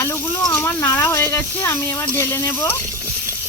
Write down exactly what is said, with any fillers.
আলুগুলো আমার নাড়া হয়ে গেছে, আমি এবার ঢেলে নেব।